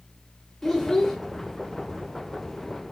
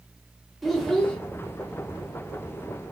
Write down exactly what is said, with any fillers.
Ici.